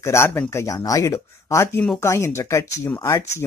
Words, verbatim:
நாயுடு. அதிமுக என்ற கட்சியும் ஆட்சியும்